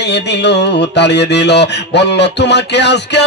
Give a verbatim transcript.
দিল, তাড়িয়ে দিল, বলল তোমাকে আজকে